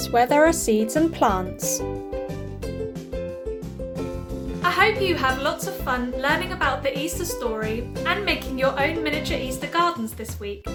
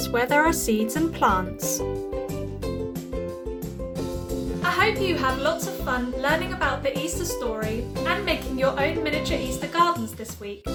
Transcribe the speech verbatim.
where there are seeds and plants. I hope you have lots of fun learning about the Easter story and making your own miniature Easter gardens this week.